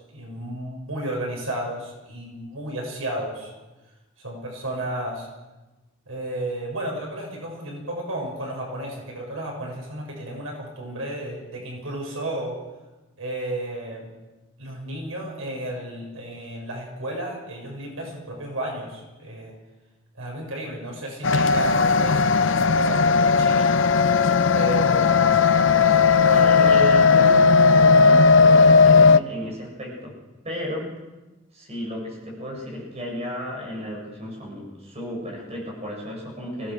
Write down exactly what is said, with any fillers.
y muy organizados y muy aseados. Son personas, eh, bueno, creo que los estoy confundiendo un poco con, con los japoneses, que creo que los japoneses son los que tienen una costumbre de, de que incluso eh, los niños en, el- en las escuelas, ellos limpian sus propios baños. Eh, es algo increíble. No sé si en Japón es- pasa lo mismo en China, pero No, en ese aspecto, pero sí, lo que sí te puedo decir es que allá en la educación son súper estrictos, por eso eso como que